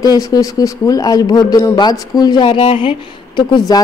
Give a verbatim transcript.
तो इसको इसको स्कूल आज बहुत दिनों बाद स्कूल जा रहा है तो कुछ ज्यादा